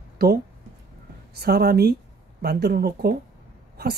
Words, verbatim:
또 사람이 만들어 놓고